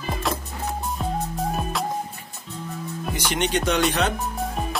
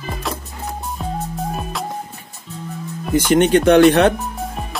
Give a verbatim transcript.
Di sini kita lihat